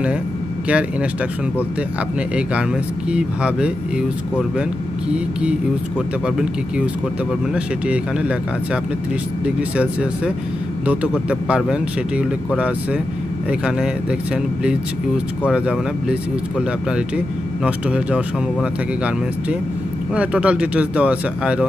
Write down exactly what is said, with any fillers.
Care instruction বলতে আপনি এই গার্মেন্টস কিভাবে ইউজ করবেন, কি কি ইউজ করতে পারবেন, কি কি ইউজ করতে পারবেন না সেটি এখানে লেখা আছে। আপনি ত্রিশ ডিগ্রি সেলসিয়াসে ধৌত করতে পারবেন সেটি উল্লেখ করা আছে। এখানে দেখছেন ব্লিচ ইউজ করা যাবে না, ব্লিচ ইউজ করলে আপনার এটি নষ্ট হয়ে যাওয়ার সম্ভাবনা থাকে গার্মেন্টসটি। টোটাল ডিটেলস দেওয়া আছে। আয়রন